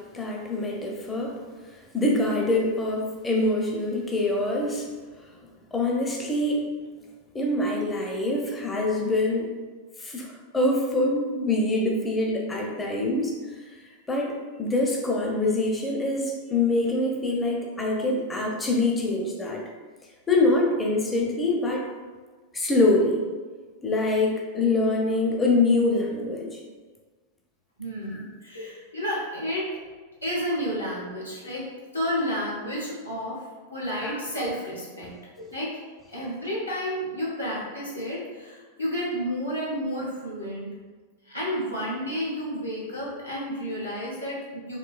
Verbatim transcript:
that metaphor, the garden of emotional chaos. Honestly, in my life has been f- a full weed field at times, but this conversation is making me feel like I can actually change that. No, not instantly, but slowly, like learning a new language. You know, it is a new language, like the language of polite self respect. Like every time you practice it, you get more and more fluent. And one day you wake up and realize that you